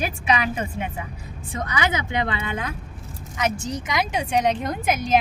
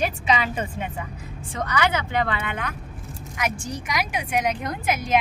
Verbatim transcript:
तेच कान टोचण्याचा. सो आज आपल्या बाळाला आजी कान टोचायला घेऊन चालली आहे.